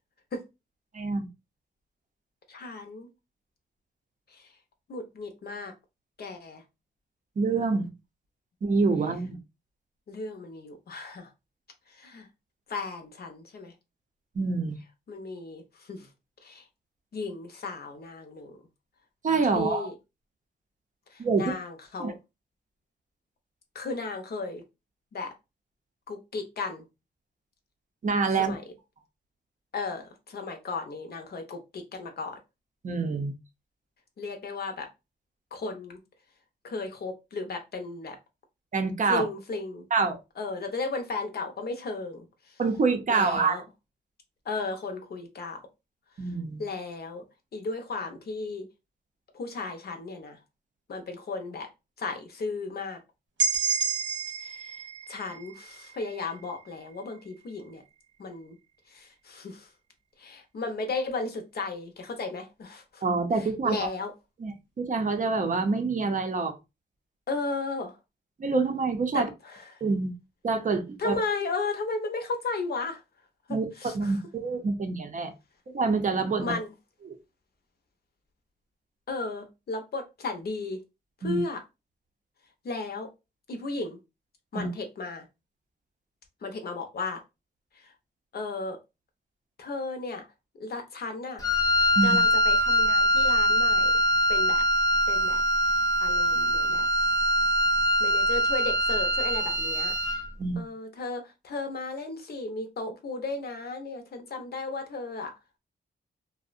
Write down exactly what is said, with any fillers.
ไม่อะฉันหงุดหงิดมากแกเรื่องมีอยู่ว่าเรื่องมันมีอยู่ว่าแฟนฉันใช่ไหมอืมมันมีหญิงสาวนางหนึ่งใช่หรอที่นางเดี๋ยวที่เขาคือนางเคยแบบกุ๊กกิ๊กกันนานแล้วสมัยเออสมัยก่อนนี้นางเคยกุ๊กกิ๊กกันมาก่อนอืมเรียกได้ว่าแบบคนเคยคบหรือแบบเป็นแบบแฟนเก่าฟลิงฟลิงเก่าเออแต่จะเรียกเป็นแฟนเก่าก็ไม่เชิงคนคุยแล้เก่าอ่ะวเออคนคุยเก่าอืมแล้วอีด้วยความที่ผู้ชายฉันเนี่ยนะมันเป็นคนแบบใส่ซื่อมากฉันพยายามบอกแล้วว่าบางทีผู้หญิงเนี่ยมันมันไม่ได้บริสุทธิ์ใจแกเข้าใจไหม อ๋อแต่ผู้ชาย เขาแล้วเนี่ยผู้ชายเขาจะแบบว่าไม่มีอะไรหรอกเออไม่รู้ทำไมผู้ชาแต่ยคุณจะเกิดจะทำไมเออทำไมมันไม่เข้าใจวะรับบทมันซื่อมันเป็นอย่างนี้แหละผู้ชายมันจะรับบทมันมันเออรับบทแสนดีอืมเพื่อแล้วอีผู้หญิงมันเทคมามันเทคมาบอกว่าเออเธอเนี่ยละฉันน่ะกำลังจะไปทำงานที่ร้านใหม่เป็นแบบเป็นแบบอารมณ์เหมือนแบบเมเนเจอร์ช่วยเด็กเสิร์ฟช่วยอะไรแบบเนี้ยอืมเออเธอเธอมาเล่นสิมีโต๊ะพูลด้วยนะเนี่ยฉันจำได้ว่าเธออะ